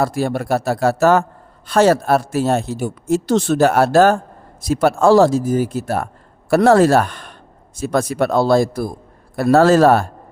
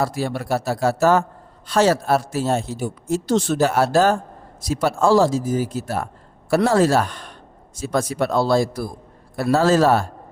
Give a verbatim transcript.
artinya berkata-kata, hayat artinya hidup. Itu sudah ada sifat Allah di diri kita. Kenalilah sifat-sifat Allah itu. Kenalilah